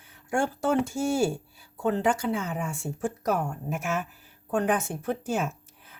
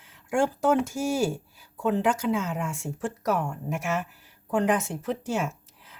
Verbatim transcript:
เริ่มต้นที่คนลัคนาราศีพฤษก่อนนะคะคนราศีพฤษเนี่ย